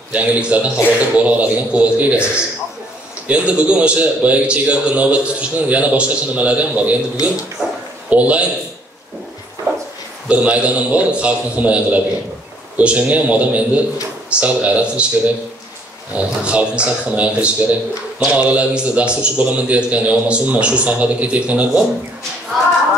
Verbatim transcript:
yangiliklardan xabardor bo'la oladigan quvvatga egasiz. Endi bugun o'sha boyagi chegarada navbat tutishning yana boshqacha nimalari ham bor. Endi bugun onlayn bir maydonim bor, xalqni himoya qiladigan. O'shanga ham odam endi sal g'ayrat qilish kerak. Xalqni sal himoya qilish kerak. Mana oralaringizda dasturchi bo'laman deyotgan, yo bo'lmasa shu sohada ketayotganlar bor.